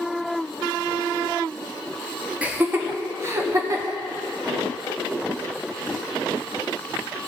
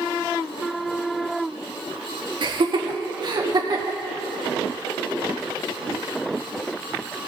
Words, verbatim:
(no speech)